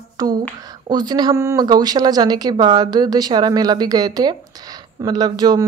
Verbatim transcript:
to, उस दिन हम गौशाला जाने के बाद दशहरा मेला भी गए थे, मतलब जो